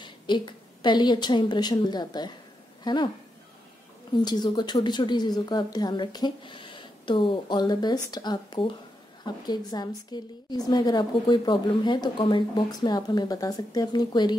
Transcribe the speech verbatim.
एक पहले ही अच्छा इंप्रेशन मिल जाता है, है ना। इन चीज़ों को, छोटी छोटी चीज़ों का आप ध्यान रखें। तो ऑल द बेस्ट आपको आपके एग्जाम्स के लिए। इसमें अगर आपको कोई प्रॉब्लम है तो कमेंट बॉक्स में आप हमें बता सकते हैं अपनी क्वेरी।